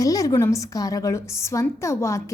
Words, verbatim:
ಎಲ್ಲರಿಗೂ ನಮಸ್ಕಾರಗಳು. ಸ್ವಂತ ವಾಕ್ಯ